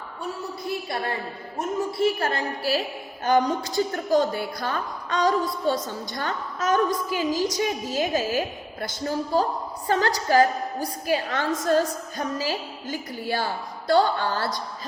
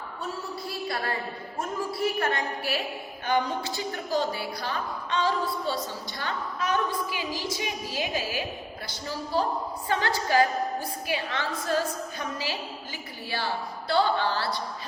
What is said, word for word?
उन्मुखीकरण उन्मुखीकरण के मुख चित्र को देखा और उसको समझा और उसके नीचे दिए गए प्रश्नों को समझकर उसके आंसर्स हमने लिख लिया। तो आज